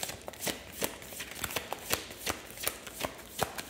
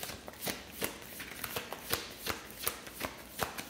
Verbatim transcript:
(no speech)